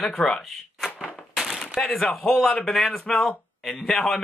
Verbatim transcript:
A crush. That is a whole lot of banana smell, and now I'm